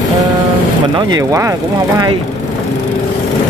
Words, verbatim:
uh, mình nói nhiều quá cũng không có hay.